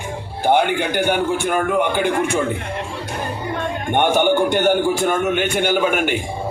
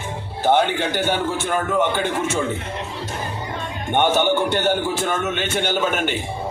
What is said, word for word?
తాళి కట్టేదానికి వచ్చిన వాళ్ళు అక్కడే కూర్చోండి. నా తల కొట్టేదానికి వచ్చిన వాళ్ళు లేచి నిలబడండి.